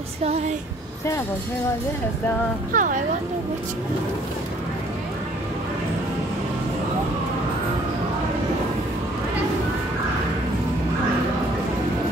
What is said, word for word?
Sky. Yeah, but we like this. Uh, How I wonder which one.